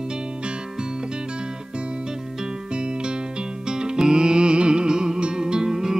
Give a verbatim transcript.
Mm.